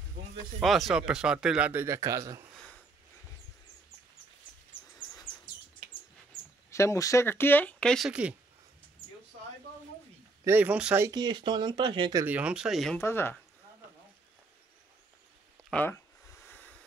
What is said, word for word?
Vamos ver se a gente Olha só, chega. Pessoal, o telhado aí da casa. Isso é morcego aqui, é? Que é isso aqui? Que eu saiba, eu não vi. E aí, vamos sair que eles estão olhando pra gente ali. Vamos sair, vamos vazar. Nada não. Ó.